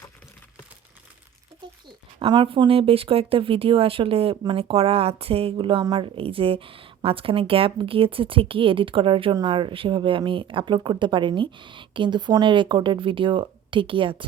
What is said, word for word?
আমার ফোনে বেশ কয়েকটা ভিডিও আসলে মানে করা আছে, এগুলো আমার এই যে মাঝখানে গ্যাপ গিয়েছে ঠিকই এডিট করার জন্য, আর সেভাবে আমি আপলোড করতে পারিনি, কিন্তু ফোনে রেকর্ডেড ভিডিও ঠিকই আছে।